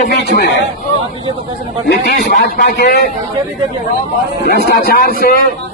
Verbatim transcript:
बीच में नीतीश भाजपा के भ्रष्टाचार से